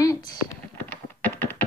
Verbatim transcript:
it.